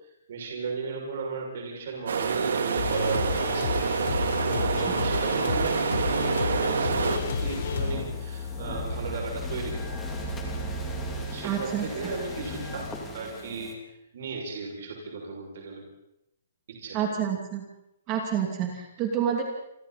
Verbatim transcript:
machine learning এর উপর আমার প্রেডিকশন মডেলিং করা ভালো ডাটাটা তৈরি আচ্ছা আর কি নিয়েছি আর কি সত্যি কথা বলতে গেলে ইচ্ছা আচ্ছা আচ্ছা আচ্ছা আচ্ছা তো তোমাদের